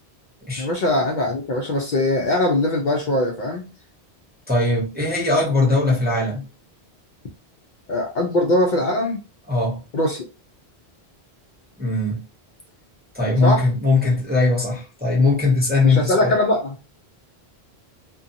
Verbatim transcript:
مش يا باشا عيب عليك يا باشا، بس اعلى بالليفل بقى شوية فاهم. طيب ايه هي اكبر دولة في العالم؟ أكبر دولة في العالم اه. روسيا. امم طيب ممكن صح؟ ممكن ايوه صح. طيب ممكن تسألني مش انت هسألك أنا سؤال. بقى.